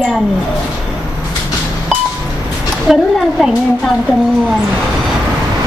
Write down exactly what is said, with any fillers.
กันกรุณาใส่เงินตามจำนวน